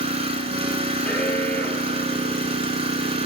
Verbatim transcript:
(no speech)